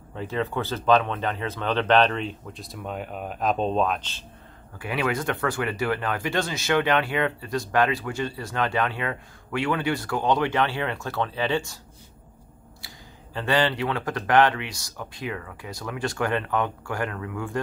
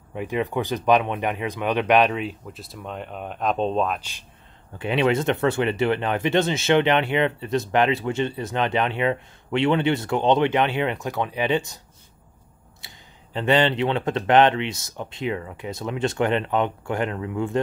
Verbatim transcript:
Right there, of course, this bottom one down here is my other battery, which is to my uh, Apple Watch. Okay, anyways, this is the first way to do it. Now, if it doesn't show down here, if this batteries widget is not down here, what you want to do is just go all the way down here and click on Edit. And then you want to put the batteries up here. Okay, so let me just go ahead and I'll go ahead and remove this.